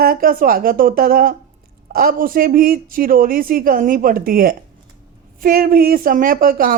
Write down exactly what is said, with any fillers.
का स्वागत होता था, अब उसे भी चिरौरी सी करनी पड़ती है। फिर भी समय पर काम